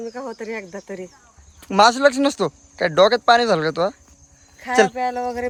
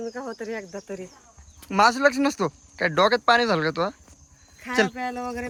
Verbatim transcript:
तरी एकदा तरी मास लक्ष नसतो काय डोक्यात पाणी झालं का तुला? चल प्यायला वगैरे